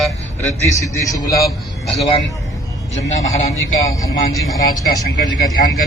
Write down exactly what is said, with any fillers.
रिद्धि सिद्धि शुभ लाभ भगवान जमुना महारानी का, हनुमान जी महाराज का, शंकर जी का ध्यान करें।